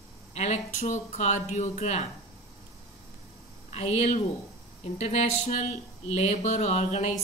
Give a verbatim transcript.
electrocardiogram. I L O, International Labour Organization.